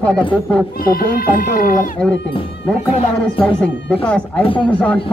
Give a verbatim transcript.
for the people to gain control over everything. Mercury level is rising because I T is on